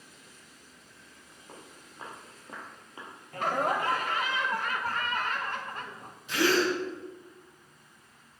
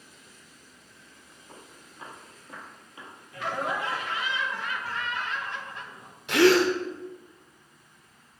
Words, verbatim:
(no speech)